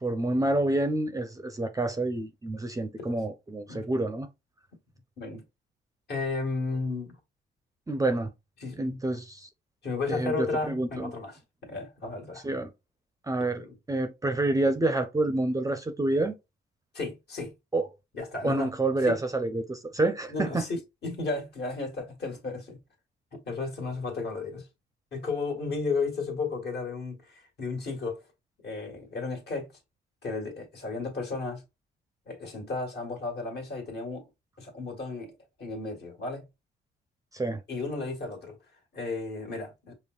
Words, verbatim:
por muy mal o bien, es, es la casa y, y uno se siente como, como seguro, ¿no? Bueno, eh, bueno sí. entonces... Si me puedes hacer eh, otra, venga, otra más. Eh, otra. Sí, a ver, eh, ¿preferirías viajar por el mundo el resto de tu vida? Sí, sí. O, ya está. ¿O nunca volverías sí. a salir de tu estado? ¿Sí? No, sí, ya, ya, ya está. El resto no hace falta que me lo digas. Es como un vídeo que he visto hace poco que era de un, de un chico, eh, era un sketch, que eh, habían dos personas eh, sentadas a ambos lados de la mesa y tenían un, o sea, un botón en el medio, ¿vale? Sí. Y uno le dice al otro, eh, mira,